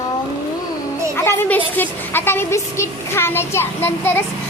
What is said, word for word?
आता आम्ही बिस्किट आता आम्ही बिस्किट खाण्याच्या नंतरच